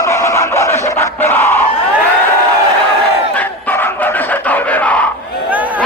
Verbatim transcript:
বাংলাদেশে থাকবে না।